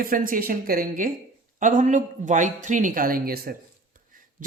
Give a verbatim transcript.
Differentiation करेंगे। अब हम लोग वाई थ्री निकालेंगे सर।